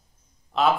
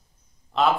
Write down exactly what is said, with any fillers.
आप